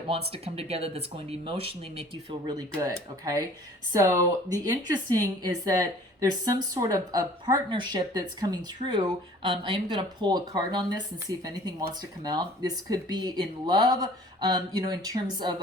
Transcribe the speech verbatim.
wants to come together that's going to emotionally make you feel really good, okay? So the interesting is that there's some sort of a partnership that's coming through. Um, I am going to pull a card on this and see if anything wants to come out. This could be in love, um, you know, in terms of